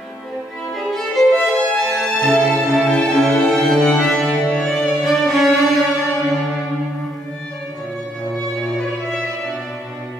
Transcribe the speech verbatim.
(no speech)